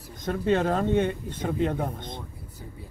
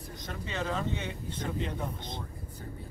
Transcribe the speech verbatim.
Srbija ranije i Srbija danas.